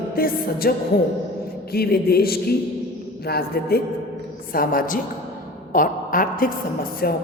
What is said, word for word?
इतने सजग हों कि वे देश की राजनीतिक, सामाजिक और आर्थिक समस्याओं